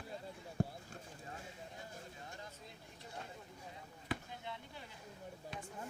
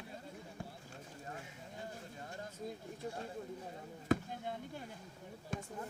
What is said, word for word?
Gracias.